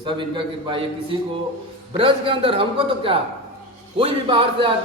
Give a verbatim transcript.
सब इनका कृपा है। किसी को ब्रज के अंदर हमको तो क्या, कोई भी बाहर से